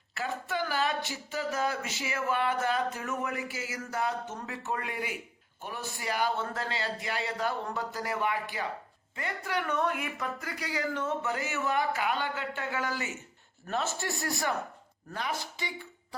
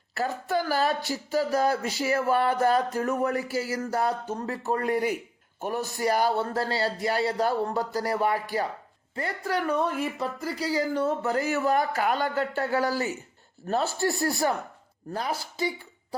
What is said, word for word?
ಕರ್ತನ ಚಿತ್ತದ ವಿಷಯವಾದ ತಿಳುವಳಿಕೆಯಿಂದ ತುಂಬಿಕೊಳ್ಳಿರಿ. ಕೊಲೊಸ್ಯ ಒಂದನೇ ಅಧ್ಯಾಯದ ಒಂಬತ್ತನೇ ವಾಕ್ಯ. ಪೇತ್ರನು ಈ ಪತ್ರಿಕೆಯನ್ನು ಬರೆಯುವ ಕಾಲಘಟ್ಟಗಳಲ್ಲಿ ನಾಸ್ಟಿಸಿಸಂ ನಾಸ್ಟಿಕ್